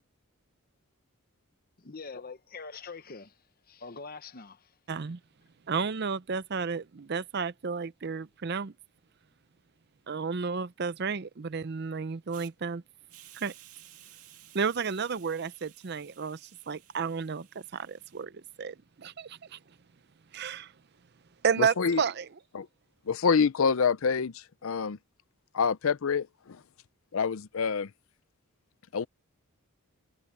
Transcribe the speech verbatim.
Yeah, like Perestroika or Glasnost. Yeah. I don't know if that's how to, that's how I feel like they're pronounced. I don't know if that's right, but I feel like that's correct. There was like another word I said tonight, and I was just like, I don't know if that's how this word is said. And before that's you, fine. Before you close out, Paige, um, I'll pepper it. But I was, uh, I,